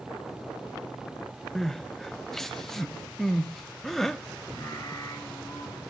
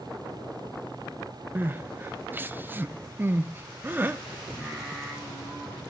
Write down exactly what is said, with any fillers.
(no speech)